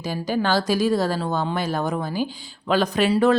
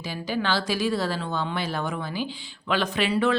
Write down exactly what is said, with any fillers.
ఏంటంటే నాకు తెలియదు కదా నువ్వు అమ్మాయి లవరు అని, వాళ్ళ ఫ్రెండ్